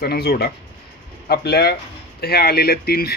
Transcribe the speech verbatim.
त्यांना जोडा. आपल्या ह्या आलेल्या तीन